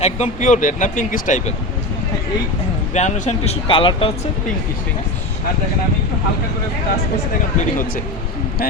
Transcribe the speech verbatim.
একদম pure red না pinkish টাইপের। এই গ্রানুলেশন টিস্যুর কালারটা হচ্ছে পিঙ্কিশ পিঙ্কিশ। আর দেখেন আমি একটু হালকা করে টাচ করছি, দেখেন ব্লিডিং হচ্ছে।